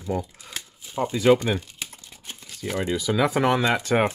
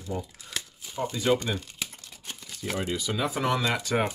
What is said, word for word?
We'll pop these open and see how I do. So nothing on that uh,